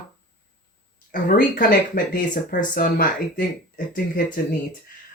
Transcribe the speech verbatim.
reconnect met deze persoon, maar ik denk, ik denk het niet.